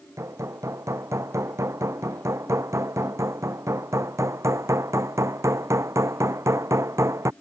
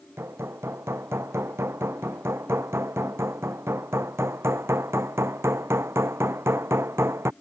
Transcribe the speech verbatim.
(no speech)